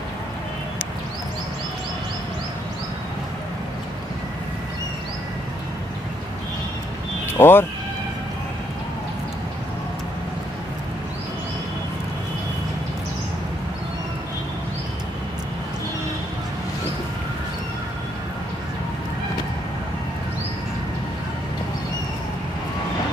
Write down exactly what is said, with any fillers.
और